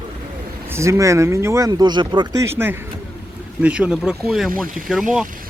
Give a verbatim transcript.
Сімейний мінівен, дуже практичний, нічого не бракує, мультикермо.